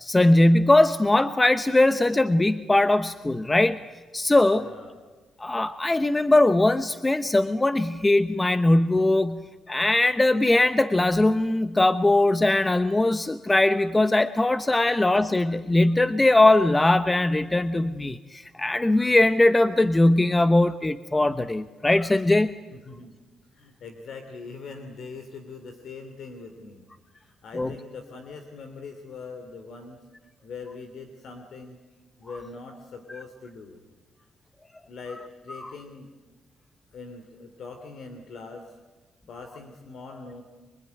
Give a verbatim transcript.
Sanjay, because small fights were such a big part of school, right? So, uh, I remember once when someone hit my notebook and uh, behind the classroom cupboards and almost cried because I thought I lost it. Later, they all laughed and returned to me, and we ended up the joking about it for the day, right, Sanjay? Exactly. Even they used to do the same thing with me. I Okay. think the funniest memories were the ones where we did something we're not supposed to do, like taking in talking in class, passing small notes,